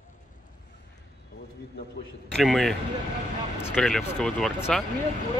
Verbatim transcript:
Вот видно площадь. Мы с Королевского дворца